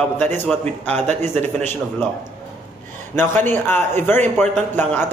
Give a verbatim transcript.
Uh, that is what we, uh, that is the definition of law. Now, kani uh, very important lang ato